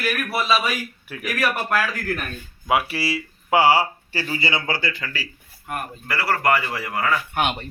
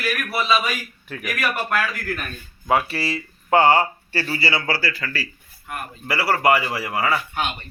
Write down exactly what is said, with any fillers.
ਇਹ ਵੀ ਫੁੱਲ ਆ ਬਾਈ, ਇਹ ਵੀ ਆਪਾਂ ਪੈਂਹਠ ਦੀ ਦੇ ਦਾਂਗੇ। ਬਾਕੀ ਭਾ ਤੇ ਦੂਜੇ ਨੰਬਰ ਤੇ ਠੰਡੀ। ਹਾਂ ਬਾਈ ਬਿਲਕੁਲ ਬਾਜਵਾ ਜਮਾ ਹਨਾ। ਹਾਂ ਬਾਈ।